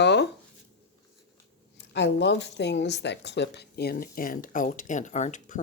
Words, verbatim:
Oh, I love things that clip in and out and aren't permanent.